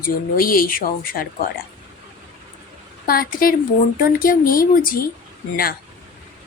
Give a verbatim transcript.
জন্যই এই সংসার করা। পাত্রের বন্টন কেউ নেই বুঝি? না,